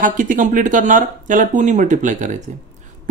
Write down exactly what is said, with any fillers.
हा किती कंप्लीट करणार, त्याला टू नी मल्टिप्लाय करायचंय.